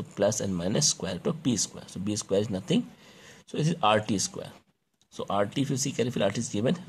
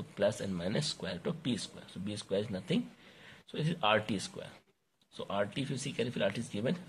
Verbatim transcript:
plus and minus square root of b square. So b square is nothing. So this is rt square. So rt, if you see carefully, rt is given